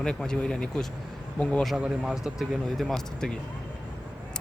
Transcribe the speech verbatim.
অনেক মাঝি ভাইরা নিখোঁজ বঙ্গোপসাগরে মাছ ধরতে গিয়ে, নদীতে মাছ ধরতে গিয়ে।